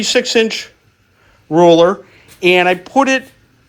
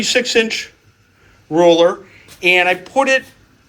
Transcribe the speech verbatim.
six inch ruler, and I put it